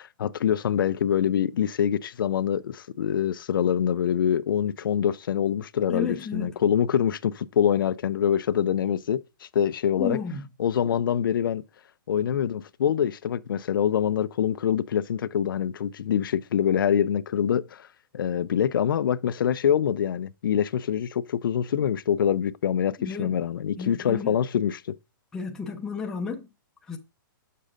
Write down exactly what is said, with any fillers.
Hatırlıyorsan belki böyle bir liseye geçiş zamanı s- e, sıralarında böyle bir on üç on dört sene olmuştur herhalde Evet, üstünden. evet. Kolumu kırmıştım futbol oynarken röveşata denemesi işte şey olarak. Oo. O zamandan beri ben oynamıyordum futbol da işte bak mesela o zamanlar kolum kırıldı, platin takıldı. Hani çok ciddi bir şekilde böyle her yerinden kırıldı e, bilek ama bak mesela şey olmadı yani. İyileşme süreci çok çok uzun sürmemişti o kadar büyük bir ameliyat Evet, geçirmeme rağmen. iki evet üç ay ben falan de sürmüştü. platin takmana rağmen